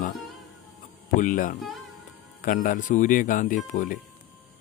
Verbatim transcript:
പുല്ലാണ്. കണ്ടാൽ സൂര്യകാന്തിയെപ്പോലെ